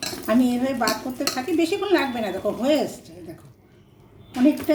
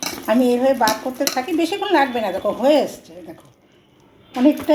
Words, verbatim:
আমি এইভাবে বার করতে থাকি, বেশিক্ষণ লাগবে না। দেখো হয়ে এসছে, দেখো অনেকটা